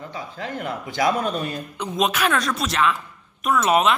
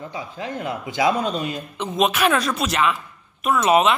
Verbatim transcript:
那大便宜了，不假吗？那东西？我看着是不假，都是老的。